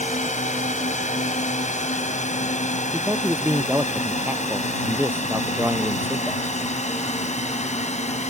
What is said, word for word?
He felt he was being delicate and tactful and this without the drawing-room sit-down.